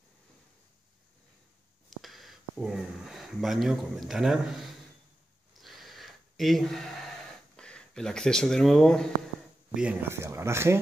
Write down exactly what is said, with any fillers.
Un baño con ventana y el acceso de nuevo bien hacia el garaje.